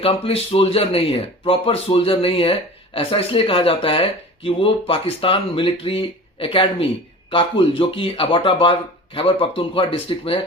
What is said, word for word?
Accomplish soldier नहीं है, proper soldier नहीं है। ऐसा इसलिए कहा जाता है कि वो पाकिस्तान मिलिट्री एकेडमी काकुल, जो कि अबोटाबाद खैबर पख्तूनख्वा डिस्ट्रिक्ट में है,